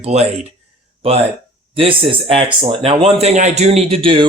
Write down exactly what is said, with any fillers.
blade. But this is excellent. Now, one thing I do need to do